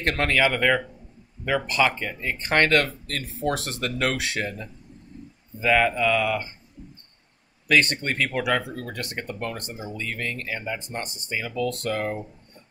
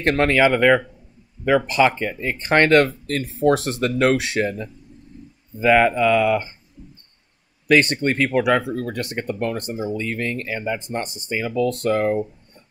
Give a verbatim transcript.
taking money out of their their pocket. It kind of enforces the notion that uh, basically people are driving for Uber just to get the bonus and they're leaving, and that's not sustainable. So